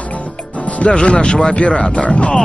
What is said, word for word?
Даже нашего оператора.